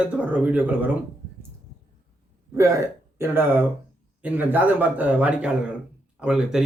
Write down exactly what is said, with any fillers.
வர்ற வீடியோக்கள் வரும். என்னோட என்னோட ஜாதகம் பார்த்த வாடிக்கையாளர்கள் அவர்களுக்கு தெரியும்.